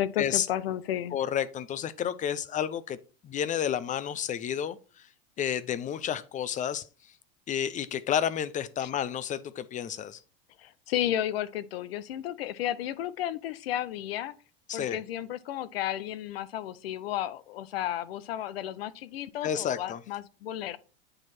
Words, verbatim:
Efectos que Es pasan, sí. correcto. Entonces, creo que es algo que viene de la mano seguido, eh, de muchas cosas, y y que claramente está mal. No sé tú qué piensas. Sí, yo igual que tú. Yo siento que fíjate, yo creo que antes sí había, porque Sí, siempre es como que alguien más abusivo, a o sea, abusa de los más chiquitos o va exacto. más vulnerables.